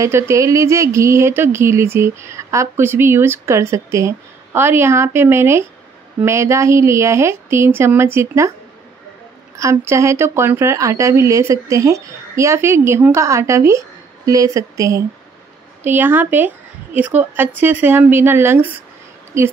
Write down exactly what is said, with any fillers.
है तो तेल लीजिए, घी है तो घी लीजिए, आप कुछ भी यूज़ कर सकते हैं। और यहाँ पे मैंने मैदा ही लिया है तीन चम्मच जितना। आप चाहे तो कॉर्नफ्लोर आटा भी ले सकते हैं या फिर गेहूं का आटा भी ले सकते हैं। तो यहाँ पे इसको अच्छे से हम बिना लम्स